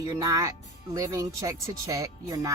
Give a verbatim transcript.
You're not living check to check. You're not